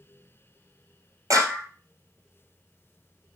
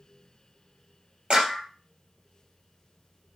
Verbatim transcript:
(no speech)